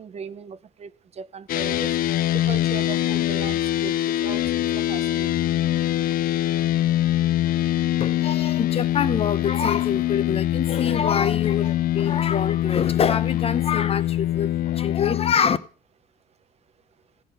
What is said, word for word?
dreaming of a trip to Japan for years. The culture, the food, the landscape, it all seems so fascinating. Japan, wow, that sounds incredible. I can see why you would be drawn to it. Have you done so much research into it?